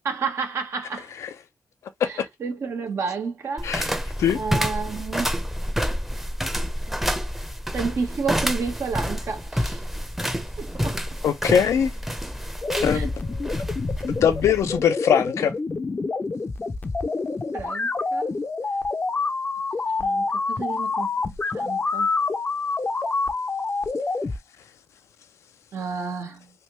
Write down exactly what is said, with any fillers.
Dentro una banca. Sì? Ehm, tantissimo prurito all'anca. Ok. Eh, davvero super franca. Franca. Franca, cosa rima con franca? Ah,